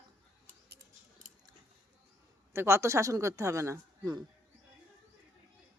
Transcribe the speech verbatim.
তো কত শাসন করতে হবে না। হুম